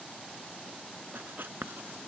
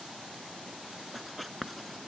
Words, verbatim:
(no speech)